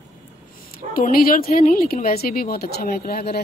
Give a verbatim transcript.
तोड़ने की जरूरत है नहीं, लेकिन वैसे भी बहुत अच्छा महक रहा है। अगर